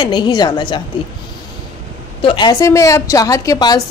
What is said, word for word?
नहीं जाना चाहती। तो ऐसे में अब चाहत के पास